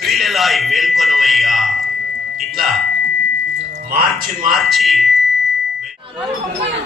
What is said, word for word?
వీళ్ళెలాయ్ మేల్కొనవయ్యా. ఇట్లా మార్చి మార్చి